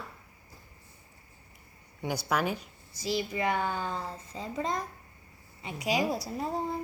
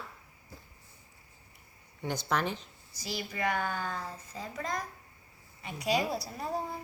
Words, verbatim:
In Spanish? Zebra, zebra. Okay, mm-hmm. What's another one?